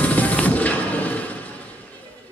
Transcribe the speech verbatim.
(no speech)